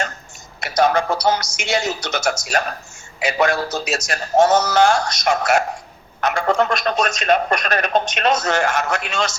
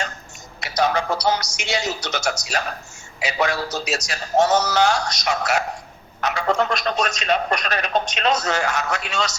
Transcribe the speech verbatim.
কিন্তু আমরা প্রথম সিরিয়ালি উত্তরটা চাচ্ছিলাম। এরপরে উত্তর দিয়েছেন অনন্যা সরকার। আমরা প্রথম প্রশ্ন করেছিলাম, প্রশ্নটা এরকম ছিল যে হার্ভার্ড ইউনিভার্সিটি